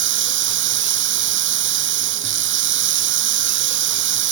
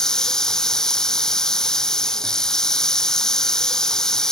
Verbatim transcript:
(no speech)